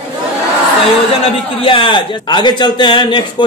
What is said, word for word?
संयोजन अभिक्रिया। आगे चलते हैं नेक्स्ट